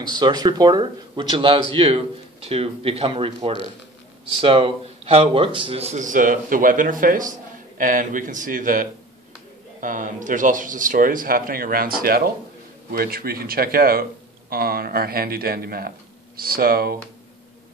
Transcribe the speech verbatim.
Source Reporter, which allows you to become a reporter. So how it works, this is uh, the web interface, and we can see that um, there's all sorts of stories happening around Seattle, which we can check out on our handy dandy map. So